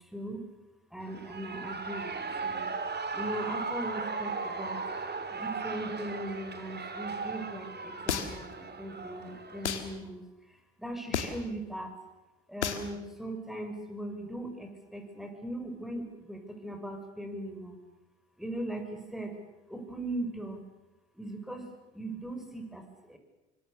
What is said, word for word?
true, and, and I agree. So, you know, after we've talked about different daily moments, we give like examples of daily daily moments. That should show you that um, sometimes when we don't expect, like you know, when we're talking about bare minimum, you know, like you said, opening door is because you don't see it as